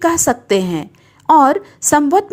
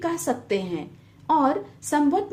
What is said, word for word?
कह सकते हैं और संवत